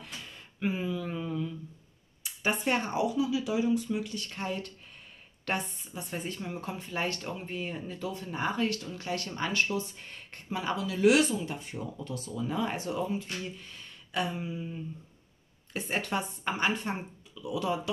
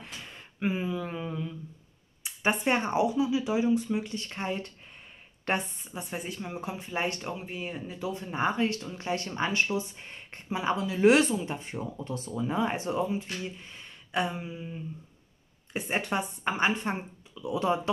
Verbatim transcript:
Das wäre auch noch eine Deutungsmöglichkeit, dass, was weiß ich, man bekommt vielleicht irgendwie eine doofe Nachricht und gleich im Anschluss kriegt man aber eine Lösung dafür oder so, ne? Also irgendwie ähm, ist etwas am Anfang oder